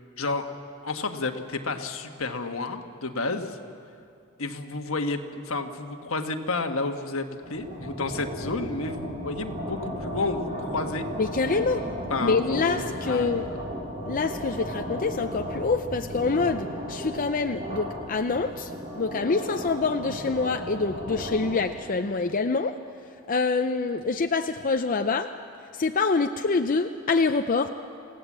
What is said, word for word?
Genre, en soi, vous habitez pas super loin de base, et vous vous voyez, enfin, vous vous croisez pas là où vous habitez, ou dans cette zone, mais vous vous voyez beaucoup plus loin où vous croisez. Mais carrément. Enfin, mais là, ce que, là, ce que je vais te raconter, c'est encore plus ouf, parce qu'en mode, je suis quand même donc à Nantes, donc à mille cinq cents bornes de chez moi, et donc de chez lui actuellement également. Euh, j'ai passé trois jours là-bas. C'est pas, on est tous les deux à l'aéroport.